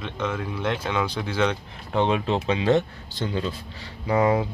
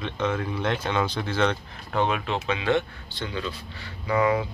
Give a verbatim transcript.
uh, reading lights, and also these are toggle to open the sunroof. Now